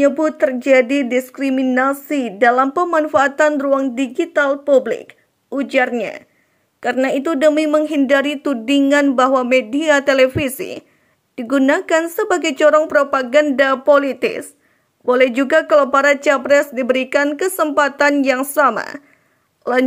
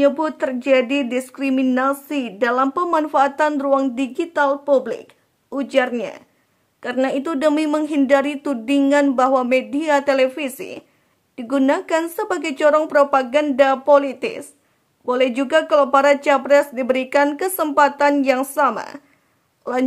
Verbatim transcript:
menyebut terjadi diskriminasi dalam pemanfaatan ruang digital publik, ujarnya. Karena itu demi menghindari tudingan bahwa media televisi digunakan sebagai corong propaganda politis, boleh juga kalau para capres diberikan kesempatan yang sama.